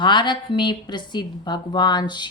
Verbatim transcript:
भारत में प्रसिद्ध भगवान